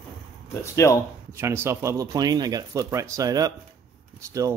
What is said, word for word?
But still, trying to self-level the plane. I got it flipped right side up. It's still